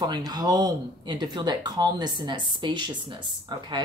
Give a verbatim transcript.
find home and to feel that calmness and that spaciousness, okay?